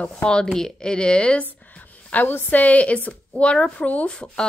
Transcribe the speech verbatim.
quality it is. I would say it's waterproof. Uh,